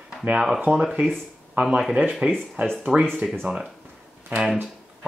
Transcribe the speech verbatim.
Now a corner piece, unlike an edge piece, has three stickers on it. And